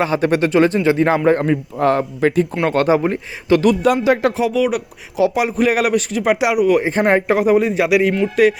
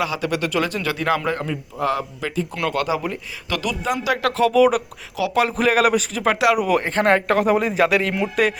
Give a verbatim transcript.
হাতে পেতে চলেছেন, যদি না আমরা আমি বেঠিক কোনো কথা বলি। তো দুর্দান্ত একটা খবর, কপাল খুলে গেল বেশ কিছু প্রার্থী। আর এখানে একটা কথা বলি, যাদের এই মুহূর্তে